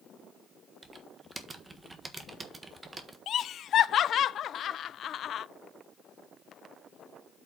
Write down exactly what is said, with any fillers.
(no speech)